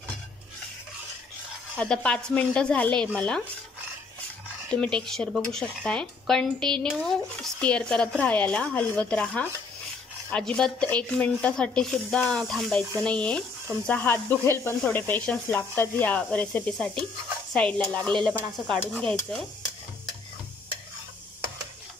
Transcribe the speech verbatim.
आता पाच मिनटं झाले मला, तुम्ही टेक्स्चर बघू शकताय. कंटिन्यू स्टिअर करत राहा, याला हलवत राहा. अजिबात एक मिनटासाठी सुद्धा थांबायचं नाही आहे. तुमचा हात दुखेल पण थोडे पेशन्स लागतात या रेसिपीसाठी. साईडला लागलेलं पण असं काढून घ्यायचं आहे.